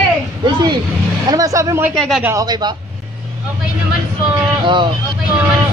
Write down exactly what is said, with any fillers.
Daisy, ano masabi mo kay Gaga? Okay ba? Okay naman po. Oh. Okay naman po.